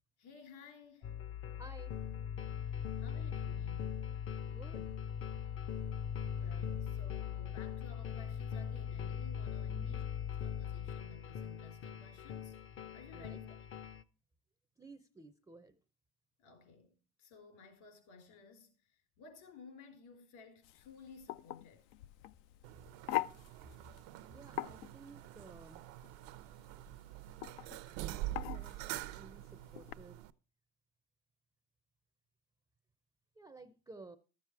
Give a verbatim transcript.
Hey, hi. Hi, How are you doing? good. Well, so back to our questions again. I really want to engage in this conversation with these interesting questions. Are you ready for it? Please, please go ahead. Okay. So my first question is, what's a moment you felt truly supported? Yeah, I think uh, a moment when I felt truly supported. Yeah, like uh,